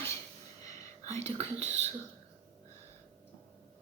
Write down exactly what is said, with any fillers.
Ay döküldü su.